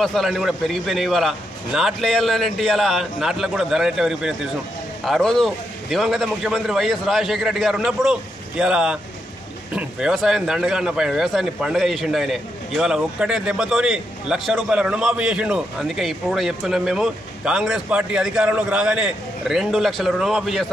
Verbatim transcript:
వస్తాలన్నీ కూడా పెరిగిపోయినాయి. ఇవాళ నాట్లు వేయాలంటే ఇలా నాట్లకు కూడా ధర ఎట్లా పెరిగిపోయినా తెలుసు. ఆ రోజు దివంగత ముఖ్యమంత్రి వైఎస్ రాజశేఖర రెడ్డి గారు ఉన్నప్పుడు ఇలా వ్యవసాయం దండగా అన్న పైన వ్యవసాయాన్ని పండగ చేసిండు ఆయనే. ఇవాళ ఒక్కటే దెబ్బతోని లక్ష రూపాయల రుణమాఫీ చేసిండు. అందుకే ఇప్పుడు కూడా చెప్తున్నాం, మేము కాంగ్రెస్ పార్టీ అధికారంలోకి రాగానే రెండు లక్షల రుణమాఫీ చేస్తాం.